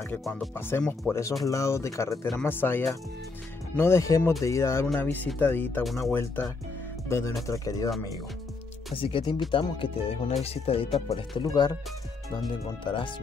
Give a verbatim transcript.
que cuando pasemos por esos lados de carretera Masaya no dejemos de ir a dar una visitadita, una vuelta donde nuestro querido amigo. Así que te invitamos que te des una visitadita por este lugar donde encontrarás